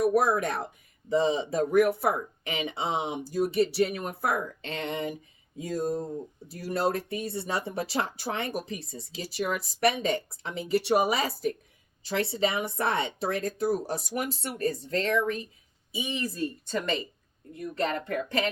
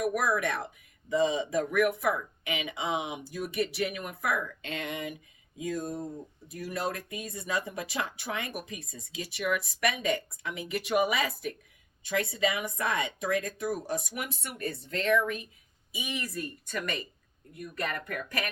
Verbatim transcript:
word out, the the real fur, and um you'll get genuine fur. And you do you know that these is nothing but tri triangle pieces. Get your spandex, I mean get your elastic, trace it down the side, thread it through. A swimsuit is very easy to make. You got a pair of pants.